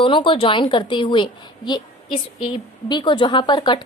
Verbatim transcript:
दोनों को ज्वाइन करते हुए ये इस बी को जहाँ पर कट